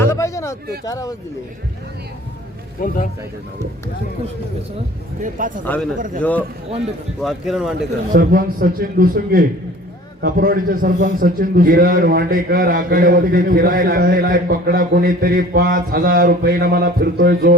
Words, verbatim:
आला पाहिजे ना तो चार आवाज दिले कोणता ते पाच हजार किरण वांडेकर सरपंच सचिन दुसुंगे कापरवाडीचे सरपंच सचिन किरण वांडेकर आकड्यावरती फिरायला लागलेला आहे पकडा कोणीतरी पाच हजार रुपये मला फिरतोय जो